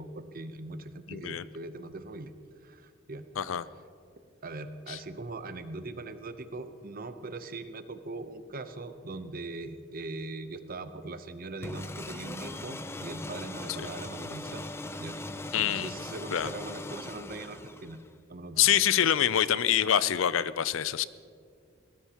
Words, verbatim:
porque hay mucha gente que Muy bien. tiene temas de familia. ¿Ya? Ajá. A ver, así como anecdótico, anecdótico, no, pero sí me tocó un caso donde eh, yo estaba por la señora, digamos, que tenía un hijo y el padre Sí. necesitaba la atención. ¿Ya? No sé Mm, si se claro. considera buena educación ahí en Argentina. La Sí, sí, sí, es lo mismo. Y, también, y es básico acá que pase eso.